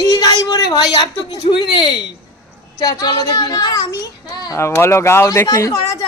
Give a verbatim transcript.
কি গাইবো রে ভাই, আর তো কিছুই নেই। চা চলো দেখি। বলো গাও দেখি।